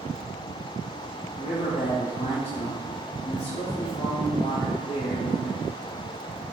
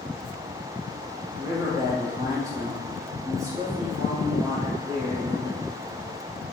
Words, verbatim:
The riverbed is limestone, and the swiftly flowing water clear and